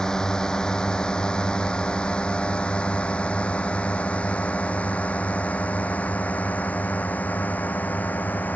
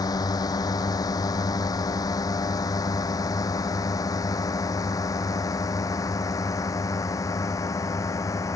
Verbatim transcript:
(no speech)